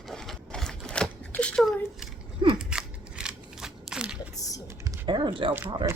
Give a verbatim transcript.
Destroyed. Hmm. Let's see. Aerogel powder.